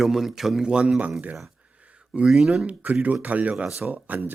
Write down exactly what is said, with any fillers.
염은 견고한 망대라. 의인은 그리로 달려가서 앉아